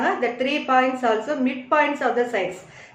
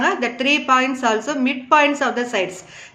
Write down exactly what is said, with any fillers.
the three points also midpoints of the sides.